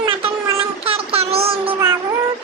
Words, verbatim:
Mutton ములంకాయ curry అండి బాబు.